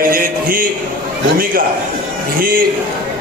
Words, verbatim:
ही भूमिका ही